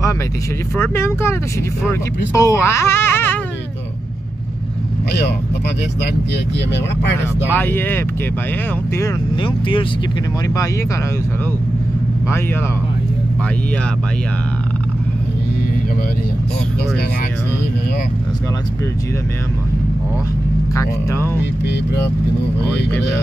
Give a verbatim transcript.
Ah, mas tem cheio de flor mesmo, cara. Tá cheio de flor aqui. Boa! Aí, ó. Dá pra ver a cidade inteira aqui. É a mesma parte ah, da cidade. Bahia é, porque Bahia é um terço. Nem um terço aqui, porque ele mora em Bahia, cara. Bahia lá, ó. Bahia, Bahia. Aí, galerinha. Top das galáxias aí, velho, ó. Das galáxias perdidas mesmo, ó. Ó, cactão. Ó, I P branco de novo aí, ó, galera.